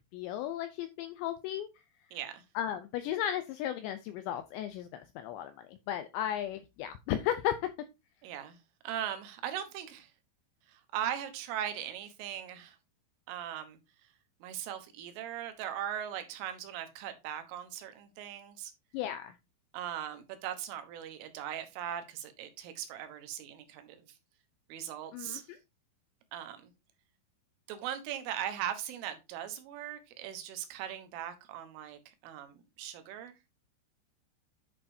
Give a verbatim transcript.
feel like she's being healthy. Yeah. Um, but she's not necessarily going to see results, and she's going to spend a lot of money. But I, yeah. yeah. Um, I don't think I have tried anything um, myself either. There are like times when I've cut back on certain things. Yeah. Um, but that's not really a diet fad because it, it takes forever to see any kind of results. Mm-hmm. Um, the one thing that I have seen that does work is just cutting back on like um, sugar.